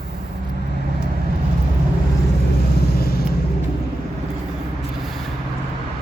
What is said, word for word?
(no speech)